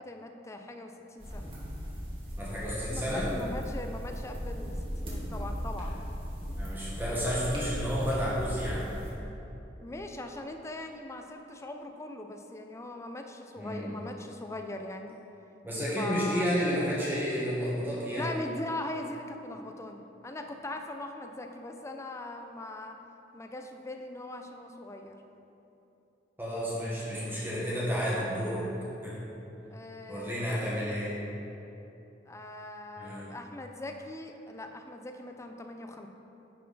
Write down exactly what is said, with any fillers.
مات حاجه وستين سنه. مات حاجه وستين سنه؟ ما ماتش ما ماتش قبل الستين طبعا طبعا. انا مش فاهم بس انا مش ان هو مات عجوز يعني. مش عشان انت يعني ما عصرتش عمره كله، بس يعني هو ما ماتش صغير ما ماتش صغير يعني. بس اكيد ف... مش دي يعني اللي ما كانتش هي اللي ملخبطاني يعني. لا مش دي، اه هي دي اللي كانت ملخبطاني. انا كنت عارفه انه احمد زكي، بس انا ما ما جاش في بالي ان هو عشان هو صغير. خلاص ماشي مش مشكله كده، تعالى دورك. ورينا هتعمل ايه. آه... آه... احمد زكي، لا احمد زكي مات عام ثمانية وخمسين.